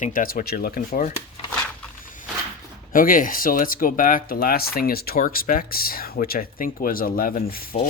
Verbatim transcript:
think that's what you're looking for. Okay, so let's go back. The last thing is torque specs, which I think was eleven volt.